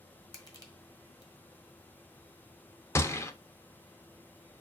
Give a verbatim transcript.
(no speech)